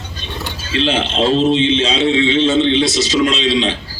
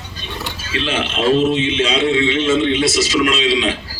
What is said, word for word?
ಇಲ್ಲ ಅವರು ಇಲ್ಲಿ ಯಾರು ಇರಲಿಲ್ಲ ಅಂದ್ರೆ ಇಲ್ಲೇ ಸಸ್ಪೆಂಡ್ ಮಾಡೋ ಇದನ್ನ